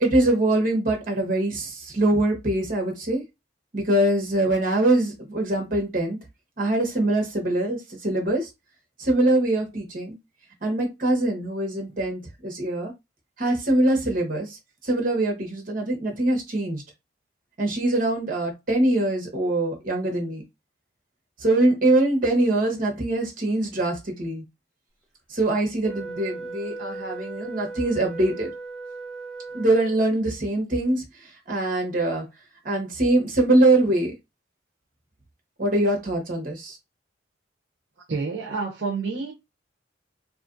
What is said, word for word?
It is evolving, but at a very slower pace, I would say. Because uh, when I was, for example, in tenth, I had a similar similar syllabus, similar way of teaching, and my cousin who is in tenth this year has similar syllabus, similar way of teaching. So nothing, nothing has changed, and she's around uh, ten years or younger than me. So in, even in ten years, nothing has changed drastically. So I see that they, they are having, you know, nothing is updated. They're learning the same things, and uh, and same similar way. What are your thoughts on this? Okay, uh, for me,